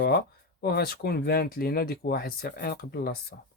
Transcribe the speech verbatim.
وغتكون بانت لينا ديك واحد سيغ ان قبل لاصال.